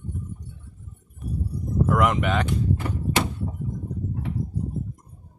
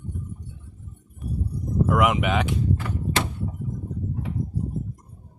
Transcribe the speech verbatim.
around back.